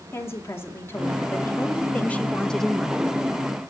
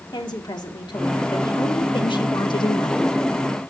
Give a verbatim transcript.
Pansy presently told her the only thing she wanted in life